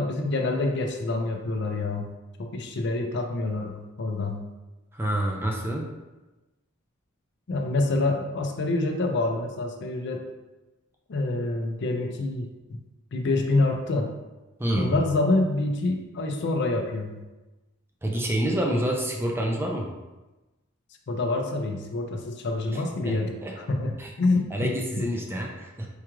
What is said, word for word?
Bizim genelde geç zam yapıyorlar ya. Çok işçileri takmıyorlar oradan. Ha, nasıl? Yani mesela asgari ücrete bağlı. Mesela asgari ücret e, diyelim ki bir beş bin arttı. Hmm. Onlar zamı bir iki ay sonra yapıyor. Peki şeyiniz var mı? Zaten sigortanız var mı? Sigorta varsa tabii sigortasız çalışılmaz gibi yer. Hele ki sizin işte. Ha?